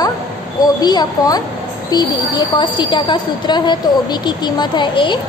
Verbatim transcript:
O B upon P B, ये cos theta का सूत्र है, तो ओ बी की कीमत है ए